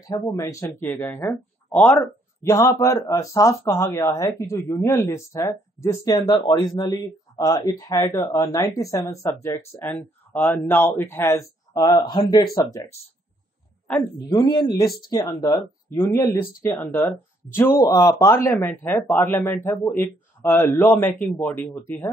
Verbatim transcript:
है वो मेंशन किए गए हैं। और यहाँ पर साफ कहा गया है कि जो यूनियन लिस्ट है जिसके अंदर originally it had ninety seven subjects and now it has hundred subjects, and union list के अंदर यूनियन लिस्ट के अंदर जो पार्लियामेंट uh, है पार्लियामेंट है वो एक लॉ मेकिंग बॉडी होती है।